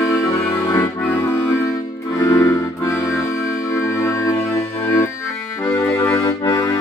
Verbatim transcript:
(no speech)